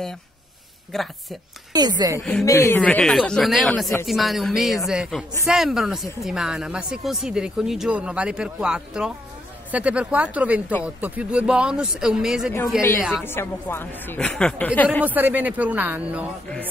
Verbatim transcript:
Grazie. Mese, il mese, mese. Non è una settimana, è un mese. Sembra una settimana, ma se consideri che ogni giorno vale per quattro, sette per quattro, ventotto, più due bonus è un mese di T L A. È un mese che siamo qua, sì. E dovremmo stare bene per un anno.